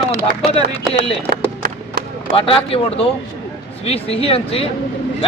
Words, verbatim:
ಒಂದು ಹಬ್ಬದ ರೀತಿಯಲ್ಲಿ ಪಟಾಕಿ ಹೊಡೆದು ಸ್ವೀ ಸಿಹಿ ಹಂಚಿ